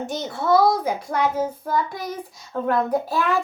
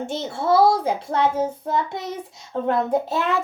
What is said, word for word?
Dig holes and plant the surface around the edge